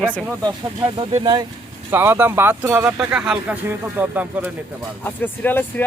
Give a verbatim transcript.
কোনো দর্শক ভাই যদি নাই চাওয়া দাম বাহাত্তর হাজার টাকা, হালকা সীমিত দরদাম করে নিতে পারবে। আজকে সিরিয়ালে